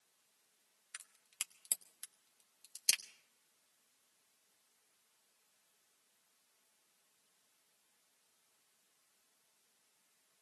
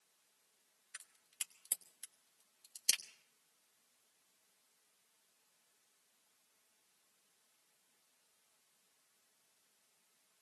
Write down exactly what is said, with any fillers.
(no speech)